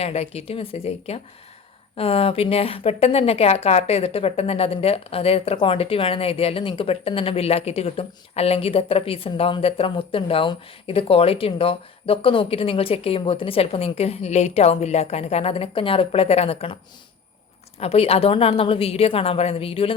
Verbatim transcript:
Add ആക്കിയിട്ട് message അയക്കുക. പിന്നെ പെട്ടെന്ന് തന്നെ കാർട്ട് ചെയ്തിട്ട് പെട്ടെന്ന് തന്നെ അതിൻ്റെ അതായത് എത്ര ക്വാണ്ടിറ്റി വേണമെന്ന് എഴുതിയാലും നിങ്ങൾക്ക് പെട്ടെന്ന് തന്നെ ബില്ലാക്കിയിട്ട് കിട്ടും. അല്ലെങ്കിൽ ഇത് എത്ര പീസ് ഉണ്ടാവും, ഇത് എത്ര മുത്തുണ്ടാവും, ഇത് ക്വാളിറ്റി ഉണ്ടോ, ഇതൊക്കെ നോക്കിയിട്ട് നിങ്ങൾ ചെക്ക് ചെയ്യുമ്പോഴത്തേന് ചിലപ്പോൾ നിങ്ങൾക്ക് ലേറ്റ് ആവും ബില്ലാക്കാൻ. കാരണം അതിനൊക്കെ ഞാൻ റിപ്ലൈ തരാൻ നിൽക്കണം. അപ്പോൾ അതുകൊണ്ടാണ് നമ്മൾ വീഡിയോ കാണാൻ പറയുന്നത്. വീഡിയോയിൽ